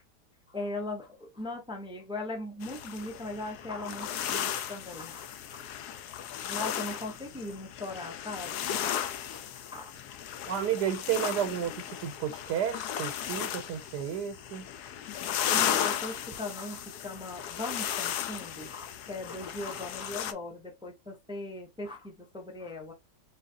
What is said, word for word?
Ela, nossa, amigo, ela é muito bonita, mas eu achei ela muito triste também. Nossa, eu não consegui não chorar, sabe? Amiga, e tem mais algum outro tipo de podcast? Tem tipo, sem ser esse? Eu tô escutando um que chama Vamos Sentindo, que é da Giovanna Leodoro. Depois você pesquisa sobre ela.